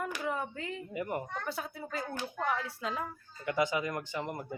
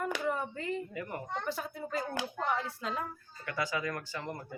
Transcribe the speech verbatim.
Grabe. Ayun mo. Papasakitin mo pa yung ulo ko, aalis na lang. Pagkatapos natin magsama, magdala.